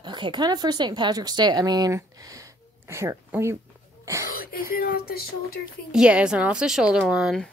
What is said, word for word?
Okay, kind of for Saint Patrick's Day, I mean, here, what do you... Is it off the shoulder thing? Yeah, it's an off the shoulder one.